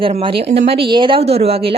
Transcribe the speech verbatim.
மாதிரியும் இந்த மாதிரி ஏதாவது ஒரு வகையில்